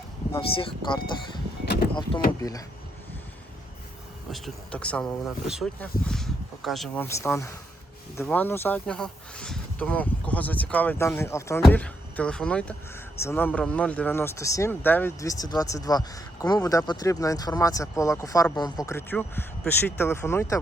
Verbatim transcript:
на всіх картах автомобіля. Ось тут так само вона присутня. Покажу вам стан дивану заднього. Тому, кого зацікавить даний автомобіль, телефонуйте за номером нуль дев'яносто сім дев'ять двісті двадцять два. Кому буде потрібна інформація по лакофарбовому покриттю, пишіть, телефонуйте.